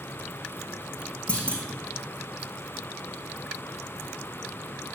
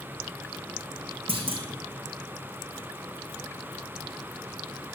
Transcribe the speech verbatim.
(no speech)